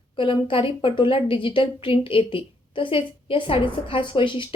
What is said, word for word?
Kalamkari Patola digital print येते. तसेच या साडीचं खास वैशिष्ट्य